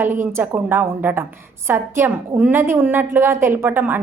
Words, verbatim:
కలిగించకుండా ఉండటం, సత్యం ఉన్నది ఉన్నట్లుగా తెలపటం